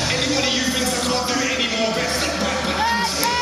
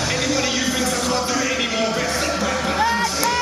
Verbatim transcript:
Anybody you think I can't do it anymore, best sit back.